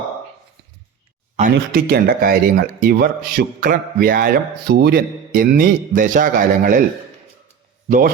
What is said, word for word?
അനുഷ്ഠിക്കേണ്ട കാര്യങ്ങൾ. ഇവർ ശുക്രൻ, വ്യാഴം, സൂര്യൻ എന്നീ ദശാകാലങ്ങളിൽ ദോഷ